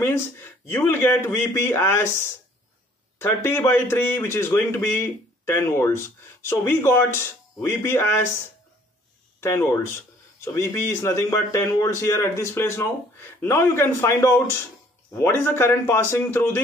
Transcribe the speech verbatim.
means you will get V P as thirty by three, which is going to be ten volts. So we got V P as ten volts. So V P is nothing but ten volts here at this place now. Now you can find out what is the current passing through the